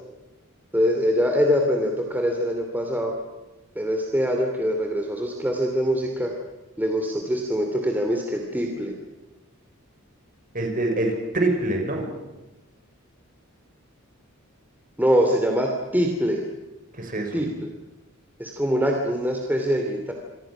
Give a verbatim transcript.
Entonces ella, ella aprendió a tocar ese el año pasado, pero este año que regresó a sus clases de música, le gustó otro instrumento que llama es que el tiple. El, el, el triple, ¿no? No, se llama tiple. ¿Qué es eso? Tiple. Es como una, una especie de guitarra.